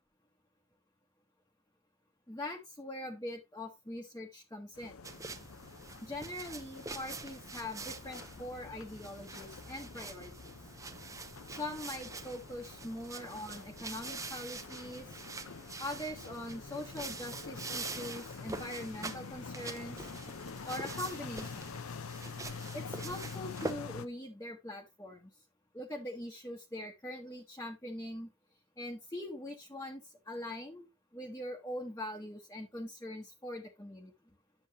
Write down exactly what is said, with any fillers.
That's where a bit of research comes in. Generally, parties have different core ideologies and priorities. Some might focus more on economic policies, others on social justice issues, environmental concerns, or a combination. It's helpful to read their platforms, look at the issues they are currently championing, and see which ones align with your own values and concerns for the community.